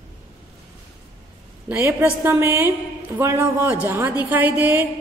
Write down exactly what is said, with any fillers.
नए प्रश्न में वर्ण व जहाँ दिखाई दे